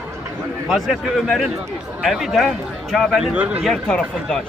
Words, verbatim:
Hazreti Ömer'in evi de Kabe'nin diğer tarafında.